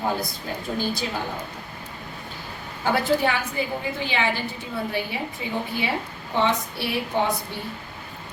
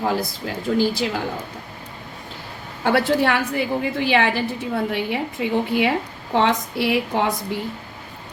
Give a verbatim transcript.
Whole square जो नीचे वाला होता है। अब बच्चों ध्यान से देखोगे तो ये आइडेंटिटी बन रही है, ट्रिगो की है, कॉस ए कॉस बी